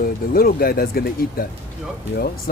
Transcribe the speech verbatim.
The, the little guy that's gonna eat that. Yep. You know?